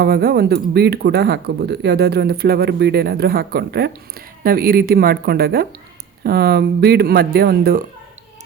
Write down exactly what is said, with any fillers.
ಆವಾಗ ಒಂದು ಬೀಡ್ ಕೂಡ ಹಾಕೋಬೋದು. ಯಾವುದಾದ್ರೂ ಒಂದು ಫ್ಲವರ್ ಬೀಡ್ ಏನಾದರೂ ಹಾಕ್ಕೊಂಡ್ರೆ ನಾವು ಈ ರೀತಿ ಮಾಡಿಕೊಂಡಾಗ ಬೀಡ್ ಮಧ್ಯೆ ಒಂದು